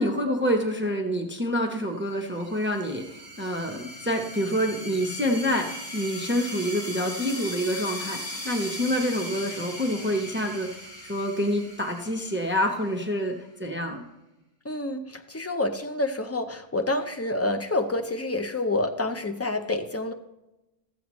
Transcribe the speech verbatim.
你会不会就是你听到这首歌的时候，会让你呃，在比如说你现在你身处一个比较低谷的一个状态，那你听到这首歌的时候，会不会一下子说给你打鸡血呀，或者是怎样？嗯，其实我听的时候，我当时呃，这首歌其实也是我当时在北京